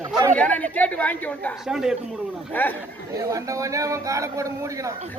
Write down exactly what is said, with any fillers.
நீ கேட்டு வாங்கி விட்டான் எடுத்து மூடுங்கண்ணா வந்த உடனே அவன் காலை போட்டு மூடிக்கணும்